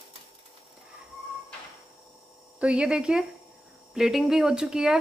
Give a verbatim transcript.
तो ये देखिए प्लेटिंग भी हो चुकी है